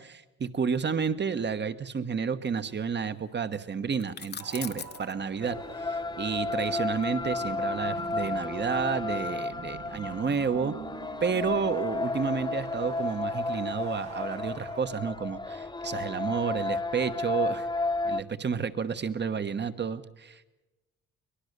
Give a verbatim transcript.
Y curiosamente, la gaita es un género que nació en la época decembrina, en diciembre, para Navidad. Y tradicionalmente siempre habla de, de Navidad, de, de Año Nuevo, pero últimamente ha estado como más inclinado a, a hablar de otras cosas, ¿no? Como quizás el amor, el despecho. El despecho me recuerda siempre el vallenato.